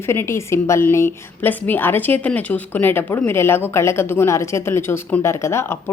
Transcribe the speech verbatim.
infinity సింబల్ని plus మీ అరచేతుల్ని చూసుకునేటప్పుడు మీరు ఎలాగో కళ్ళకద్దుకుని అరచేతుల్ని చూసుకుంటారు కదా, అప్పుడు